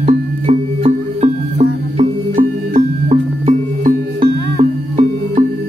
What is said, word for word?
(no speech)